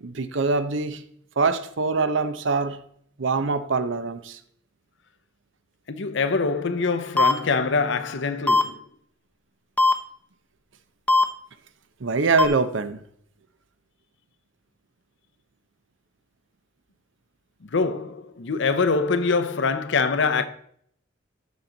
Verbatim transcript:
Because of the first four alarms are warm up alarms. And you ever open your front camera accidentally? Why I will open? Bro, you ever open your front camera? Ac-